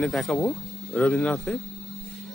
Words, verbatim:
দেখাবো রবীন্দ্রনাথের